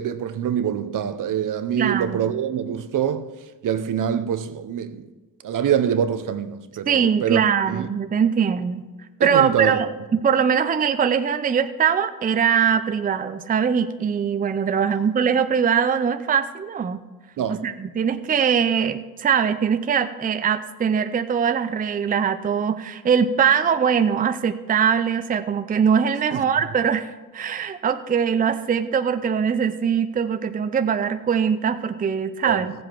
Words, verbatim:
de, por ejemplo, mi voluntad. Eh, a mí lo Claro. probé, me gustó y al final, pues, me- la vida me llevó a otros caminos, pero, Sí, pero claro, yo te entiendo. es Pero, bonita la pero vida. por lo menos en el colegio donde yo estaba era privado, ¿sabes? Y, y bueno, trabajar en un colegio privado no es fácil, ¿no? O sea, No, tienes que, ¿sabes? Tienes que eh, abstenerte a todas las reglas, a todo. El pago, bueno, aceptable, o sea, como que no es el mejor, pero ok, lo acepto porque lo necesito, porque tengo que pagar cuentas, porque, ¿sabes? claro.